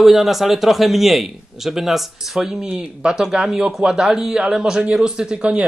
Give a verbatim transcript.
na nas, ale trochę mniej, żeby nas swoimi batogami okładali, ale może nie rusty, tylko nie